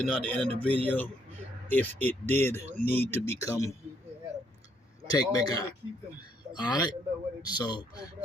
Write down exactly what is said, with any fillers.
know at the end of the video if it did need to become take back out. All right, so